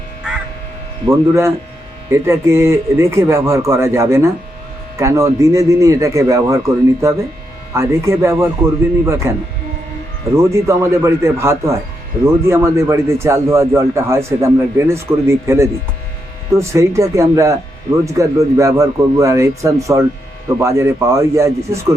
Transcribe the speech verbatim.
বন্ধুরা, এটাকে রেখে ব্যবহার করা যাবে না, কেন দিনে দিনে এটাকে ব্যবহার করে নিতে হবে। আর রেখে ব্যবহার করবেনই বা কেন? রোজই তো আমাদের বাড়িতে ভাত হয়, রোজই আমাদের বাড়িতে চাল ধোয়া জলটা হয়, সেটা আমরা ড্রেনেজ করে দিই, ফেলে দিই। তো সেইটাকে আমরা রোজকার রোজ ব্যবহার করবো। আর এপসাম সল্ট তো বাজারে পাওয়াই যায়, বিশেষ করে